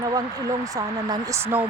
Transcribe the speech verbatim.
Nawang ilong sana ng snow.